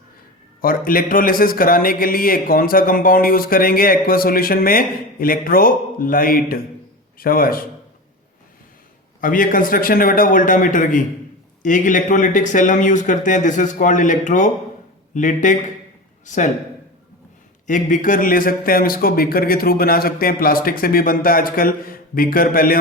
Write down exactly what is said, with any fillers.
और इलेक्ट्रोलिसिस कराने के लिए कौन सा कंपाउंड यूज करेंगे एक्वस सॉल्यूशन में? इलेक्ट्रोलाइट। शाबाश। अब ये कंस्ट्रक्शन है बेटा वोल्टामीटर की। एक इलेक्ट्रोलिटिक सेल हम यूज करते हैं, this is called electrolytic cell. एक बीकर ले सकते हैं हम, इसको बीकर के थ्रू बना सकते हैं, प्लास्टिक से भी बनता है आजकल बीकर। पहले